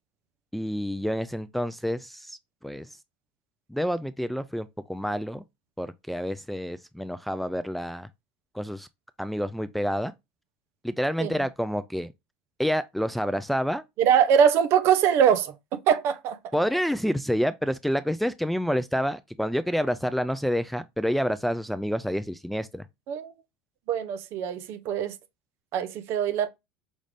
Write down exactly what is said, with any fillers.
Y yo en ese entonces, pues, debo admitirlo, fui un poco malo porque a veces me enojaba verla con sus amigos muy pegada. Literalmente Sí. era como que ella los abrazaba. Era, eras un poco celoso. Podría decirse ya, pero es que la cuestión es que a mí me molestaba que cuando yo quería abrazarla no se deja, pero ella abrazaba a sus amigos a diestra y siniestra. Mm, Bueno, sí, ahí sí puedes, ahí sí te doy la,